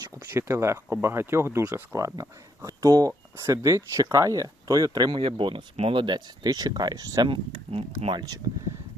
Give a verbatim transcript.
Карточку вчити легко, багатьох дуже складно. Хто сидить, чекає, той отримує бонус. Молодець, ти чекаєш, це мальчик.